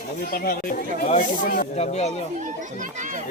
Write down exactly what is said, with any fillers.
আমি পাঠালে যাবে আগে